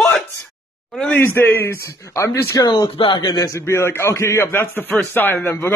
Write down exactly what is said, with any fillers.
What? One of these days, I'm just gonna look back at this and be like, okay, yep, that's the first sign of them